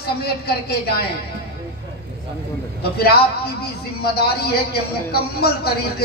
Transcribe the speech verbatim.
समेट करके जाएं, तो फिर आपकी भी जिम्मेदारी है कि मुकम्मल तरीके